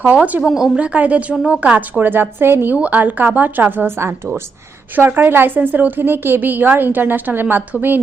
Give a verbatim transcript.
হজ এবং উমরাহকারীদের জন্য কাজ করে যাচ্ছে new Al Kaaba travels and tours. সরকারি লাইসেন্সের অধীনে কেবি এয়ার ইন্টারন্যাশনালের মাধ্যমে